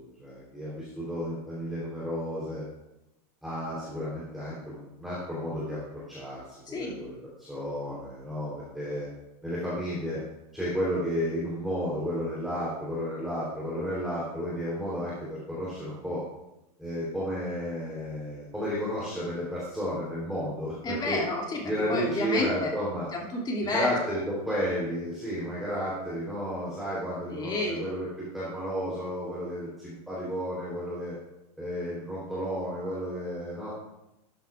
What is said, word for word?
Cioè, chi ha vissuto in famiglie numerose ha sicuramente anche un un altro modo di approcciarsi con le Sì. con le persone, no, perché nelle famiglie c'è quello che in un modo, quello nell'altro, quello nell'altro, quello nell'altro, quindi è un modo anche per conoscere un po', ehm, come come riconoscere le persone nel mondo, È perché vero, sì, perché viene poi difficile ovviamente insomma siam tutti i diversi. caratteri so' quelli, sì, ma i caratteri, no, sai quando riconosci Sì. quello che è più permaloso, quello che è il simpaticone, quello che è il brontolone, quello che no?